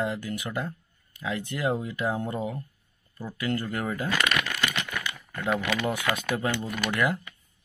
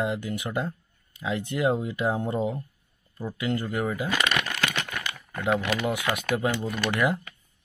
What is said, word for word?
जिनसटा आईची आटा आमर प्रोटीन जोगे यहाँ एटा भल स्वास्थ्य बहुत बढ़िया।